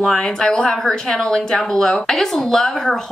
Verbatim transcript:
lines. I will have her channel linked down below. I just love her whole